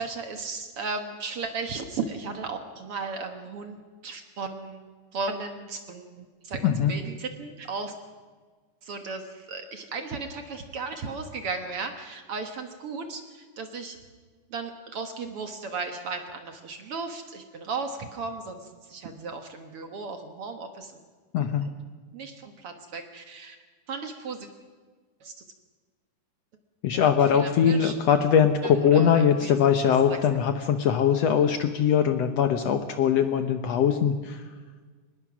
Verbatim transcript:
Wetter ist ähm, schlecht. Ich hatte auch mal ähm, Hund von Freundin zum, ich sag mal, zum Mhm. Babysitten aus, so dass äh, ich eigentlich an dem Tag vielleicht gar nicht rausgegangen wäre. Aber ich fand es gut, dass ich dann rausgehen musste, weil ich war einfach an der frischen Luft, ich bin rausgekommen, sonst sitze ich halt sehr oft im Büro, auch im Homeoffice und komme halt Mhm. nicht vom Platz weg. Fand ich positiv, Ich oder arbeite auch viele viel, äh, grade während Bildschirme Corona oder jetzt, wie da war ich ja auch sagst dann du? habe von zu Hause aus studiert und dann war das auch toll immer in den Pausen.